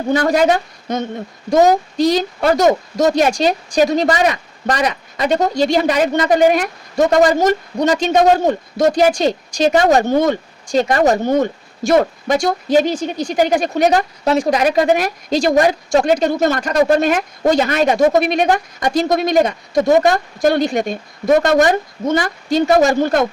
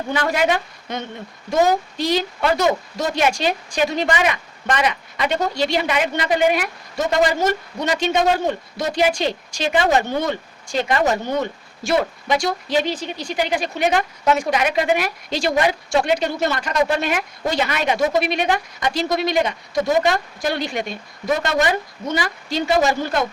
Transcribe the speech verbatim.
गुना हो जाएगा दो तीन और दो, दो तिया छः, छः दूनी बारह, बारह। और देखो ये भी हम डायरेक्ट गुना कर ले रहे हैं, दो का वर्गमूल गुना तीन का वर्गमूल, दो तिया छः, छः का वर्गमूल, छः का वर्गमूल जोड़। बच्चों ये भी इसी इसी तरीके से खुलेगा, तो हम इसको डायरेक्ट कर दे रहे हैं। ये जो वर्ग चॉकलेट के रूप में माथा का ऊपर में है वो यहाँ आएगा, दो को भी मिलेगा और तीन को भी मिलेगा, तो दो का चलो लिख लेते हैं, दो का वर्ग गुना तीन का वर्गमूल का